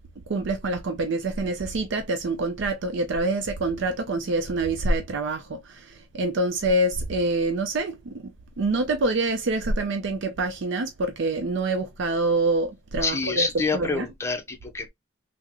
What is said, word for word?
cumples con las competencias que necesita, te hace un contrato y a través de ese contrato consigues una visa de trabajo. Entonces, eh, no sé, no te podría decir exactamente en qué páginas porque no he buscado Sí, trabajo de eso esa te iba a forma. preguntar, tipo, ¿qué,